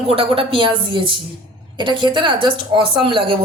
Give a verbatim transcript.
গোটা গোটা পেঁয়াজ দিয়েছি। এটা খেতে না জাস্ট অসাম লাগে।